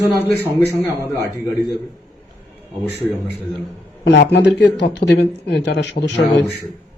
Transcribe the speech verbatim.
আসলে সঙ্গে সঙ্গে আমাদের আইটি গাড়ি যাবে, অবশ্যই আমরা সেটা জানাবো। মানে আপনাদেরকে তথ্য দেবেন যারা সদস্য রয়েছে? অবশ্যই।